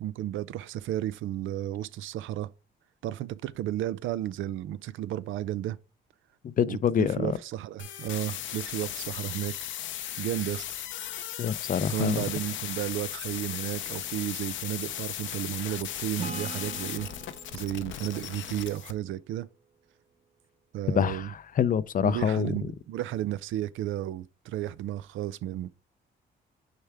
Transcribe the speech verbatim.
ممكن بقى تروح سفاري في ال- وسط الصحراء. تعرف انت بتركب اللي هي بتاع زي الموتوسيكل باربع عجل ده، بيتش باجي وتلف بقى في آه، الصحراء. اه تلف بقى في الصحراء هناك، جامد يا اسطى. لا كمان بصراحة. بعدين ممكن بقى اللي هو تخيم هناك، او في زي فنادق، تعرف انت اللي معموله بالطين، اللي هي حاجات زي ايه، زي الفنادق الريفية او حاجه زي كده. تبقى ف حلوة بصراحة مريحه و... لل... مريحه للنفسيه كده، وتريح دماغك خالص من